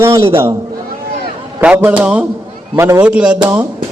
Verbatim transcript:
లేదా? కాపాడదాం, మన ఓట్లు వేద్దాం.